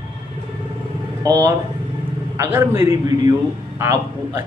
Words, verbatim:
और अगर मेरी वीडियो आपको